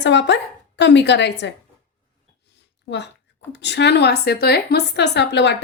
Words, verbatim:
वापर कमी करायचा आहे. वा, खूप छान वास येतोय. मस्त असं आपलं वाटण